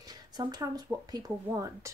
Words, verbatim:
Sometimes what people want